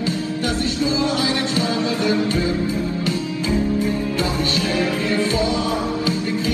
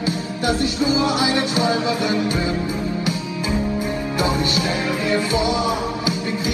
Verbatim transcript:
dass ich nur eine Träumerin bin. Doch ich stell mir vor,